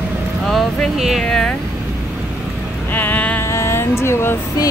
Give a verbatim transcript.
over here, and you will see